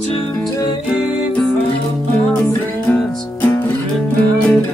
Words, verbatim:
Today found my friends.